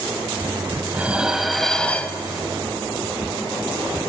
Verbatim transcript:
(no speech)